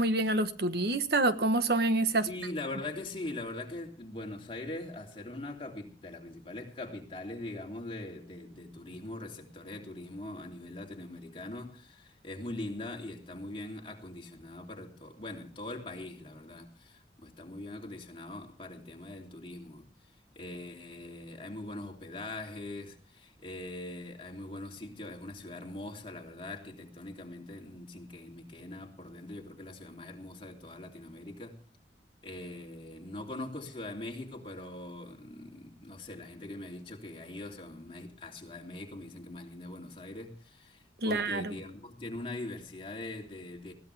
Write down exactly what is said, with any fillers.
muy bien a los turistas o cómo son en ese Sí, la aspecto? verdad que sí, la verdad que Buenos Aires, al ser una capi- de las principales capitales, digamos, de, de- de turismo, receptores de turismo a nivel latinoamericano, es muy linda y está muy bien acondicionada para todo, bueno, en todo el país, la verdad, está muy bien acondicionado para el tema del turismo. Eh, hay muy buenos hospedajes, eh, hay muy buenos sitios, es una ciudad hermosa, la verdad, arquitectónicamente, sin que me quede nada por dentro, yo creo que es la ciudad más hermosa de toda Latinoamérica. Eh, no conozco Ciudad de México, pero mm, no sé, la gente que me ha dicho que ha ido a Ciudad Me- a Ciudad de México me dicen que más linda es Buenos Aires, porque Claro. digamos tiene una diversidad de, de- de